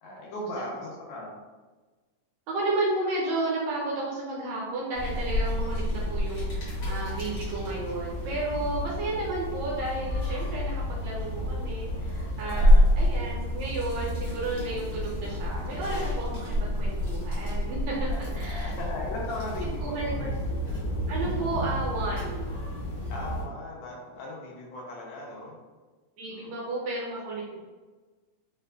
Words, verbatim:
Ah, ikaw ba kamusta ka? Ako naman po medyo napagod ako sa maghapon dahil talagang makulit na po yung, ah, baby ko ngayon. Pero masaya naman po dahil siyempre nakapaglaro po kami at Ah, ayan, ngayon siguro na yung tulog na siya, may oras na po akong makipagkuwentuhan. ilang taon ang baby mo? Kuwentuhan ano po, ah, one. Ah, one ba ano baby pa talaga ano? Baby pa Mm. po pero makulit na.